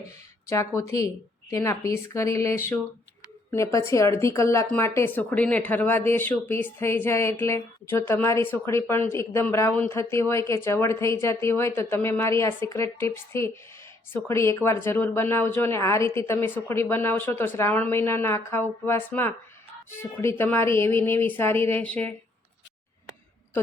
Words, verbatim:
ચાકુથી તેના પીસ કરી લેશું ને પછી અડધી કલાક માટે સુખડીને ઠરવા દેશું પીસ થઈ જાય એટલે। જો તમારી સુખડી પણ એકદમ બ્રાઉન થતી હોય કે ચવડ થઈ જતી હોય તો તમે મારી આ સિક્રેટ ટિપ્સથી સુખડી એકવાર જરૂર બનાવજો ને આ રીતે તમે સુખડી બનાવશો તો શ્રાવણ મહિનાના આખા ઉપવાસમાં સુખડી તમારી એવી ને એવી સારી રહેશે। તો